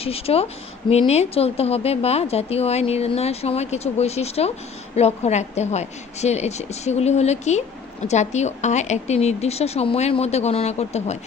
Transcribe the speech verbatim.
বৈশিষ্ট্য মেনে চলতে হবে বা জাতীয় আয় নির্ণয়ের সময় কিছু বৈশিষ্ট্য লক্ষ্য রাখতে হয়। সে সেগুলি হলো কি, জাতীয় আয় একটি নির্দিষ্ট সময়ের মধ্যে গণনা করতে হয়।